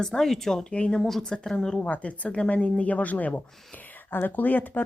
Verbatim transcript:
знаю цього, то я і не можу це тренувати. Це для мене не є важливо. Але коли я тепер